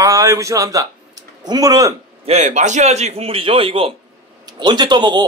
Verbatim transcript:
아이고 시원합니다. 국물은 예 마셔야지 국물이죠. 이거 언제 떠먹어.